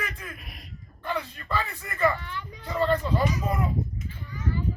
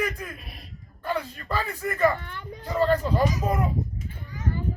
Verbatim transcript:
Kana zvichikwanisika chero vakaiswa zvamungoro